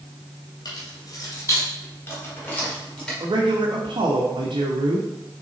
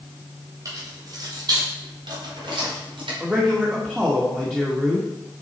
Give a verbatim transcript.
A regular Apollo, my dear Ruth.